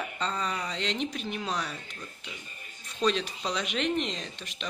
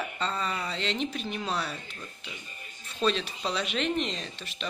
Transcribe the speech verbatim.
а, и они принимают, вот, входят в положение, то, что